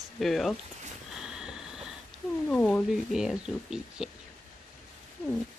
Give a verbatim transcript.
Söt. Åh, du är så fin. Mm.